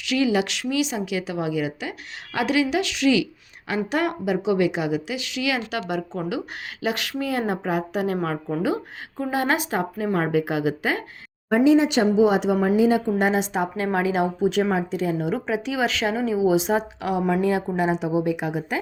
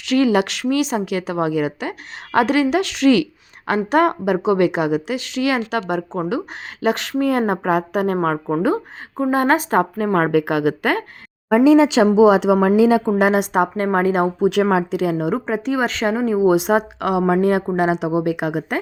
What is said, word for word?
ಶ್ರೀ ಲಕ್ಷ್ಮೀ ಸಂಕೇತವಾಗಿರುತ್ತೆ. ಅದರಿಂದ ಶ್ರೀ ಅಂತ ಬರ್ಕೋಬೇಕಾಗುತ್ತೆ. ಶ್ರೀ ಅಂತ ಬರ್ಕೊಂಡು ಲಕ್ಷ್ಮಿಯನ್ನು ಪ್ರಾರ್ಥನೆ ಮಾಡಿಕೊಂಡು ಕುಂಡನ ಸ್ಥಾಪನೆ ಮಾಡಬೇಕಾಗುತ್ತೆ. ಮಣ್ಣಿನ ಚಂಬು ಅಥವಾ ಮಣ್ಣಿನ ಕುಂಡನ ಸ್ಥಾಪನೆ ಮಾಡಿ ನಾವು ಪೂಜೆ ಮಾಡ್ತೀರಿ ಅನ್ನೋರು ಪ್ರತಿ ವರ್ಷವೂ ನೀವು ಹೊಸ ಮಣ್ಣಿನ ಕುಂಡನ ತಗೋಬೇಕಾಗತ್ತೆ.